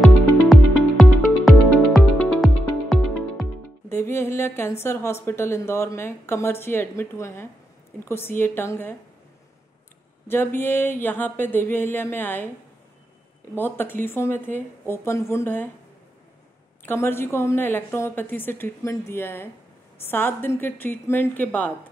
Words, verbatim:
Devi Ahilya cancer hospital Indore में कमर जी admit हुए हैं। इनको सीए टंग है। जब ये यहाँ पे देवी अहिल्या में आए बहुत तकलीफ़ों में थे। ओपन वुंड है। कमर जी को हमने इलेक्ट्रोहोम्योपैथी से ट्रीटमेंट दिया है। सात दिन के ट्रीटमेंट के बाद